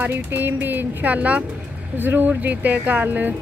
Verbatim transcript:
हमारी टीम भी इंशाल्लाह ज़रूर जीते कल।